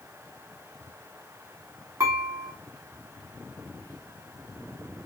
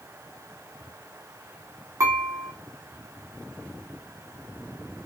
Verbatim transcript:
(no speech)